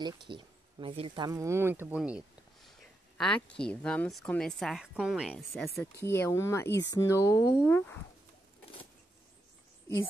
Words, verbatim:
aqui, mas ele tá muito bonito. Aqui, vamos começar com essa. Essa aqui é uma Snow...